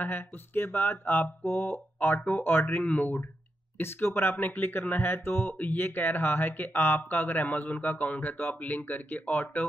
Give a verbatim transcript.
है। उसके बाद आपको ऑटो ऑर्डरिंग मोड, इसके ऊपर आपने क्लिक करना है। तो ये कह रहा है कि आपका अगर अमेज़न का अकाउंट है तो आप लिंक करके ऑटो